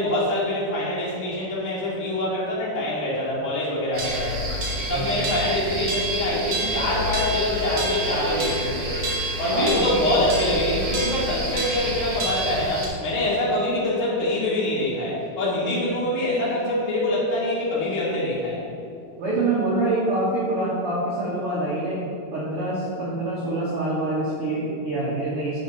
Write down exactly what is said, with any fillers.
बहुत साल पहले फाइनल डेस्टिनेशन जब मैं ऐसे फ्री हुआ करता था, टाइम रहता था कॉलेज वगैरह का, तब मैं फाइनल डेस्टिनेशन के आई थिंक चार पाँच दिन चार से चार बजे और मेरे को बहुत अच्छे लगे क्योंकि मैं कंसेप्ट में क्या कमाल का है ना, मैंने ऐसा कभी भी कंसेप्ट कहीं पे भी नहीं देखा है और हिंदी फिल्मों में भी ऐसा कंसेप्ट मेरे को लगता नहीं है कि कभी भी हमने देखा है। वही तो मैं बोल रहा हूँ, ये काफी पुराना काफी सालों बाद आई है, पंद्रह पंद्रह सोलह साल बाद इसकी किया गया।